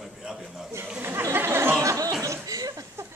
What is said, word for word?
might be happy on that. um,